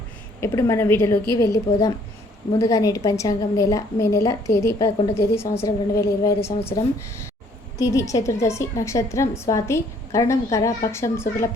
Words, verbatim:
ఇప్పుడు మనం వీడియోలోకి వెళ్ళిపోదాం. ముందుగా నేటి పంచాంగం నెల మే నెల తేదీ పదకొండో తేదీ సంవత్సరం రెండు వేల ఇరవై ఐదు సంవత్సరం తిథి చతుర్దశి, నక్షత్రం స్వాతి, కరణం కర, పక్షం శుక్ల